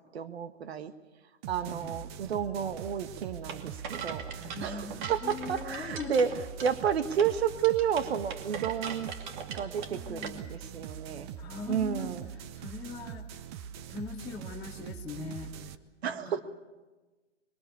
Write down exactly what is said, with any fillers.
って思うくらいあのうどんが多い県なんですけどでやっぱり給食にもそのうどんが出てくるんですよね。うん、それは楽しいお話ですね。